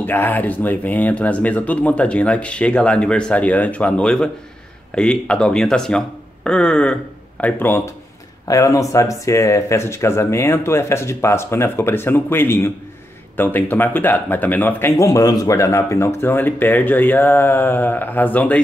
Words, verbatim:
lugares no evento, nas mesas, tudo montadinho. Na hora que chega lá aniversariante ou a noiva, aí a dobrinha tá assim, ó. Aí pronto. Aí ela não sabe se é festa de casamento ou é festa de Páscoa, né? Ficou parecendo um coelhinho. Então tem que tomar cuidado. Mas também não vai ficar engomando os guardanapos, não, que senão ele perde aí a razão da